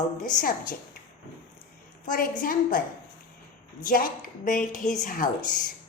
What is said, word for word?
about the subject. For example, Jack built his house.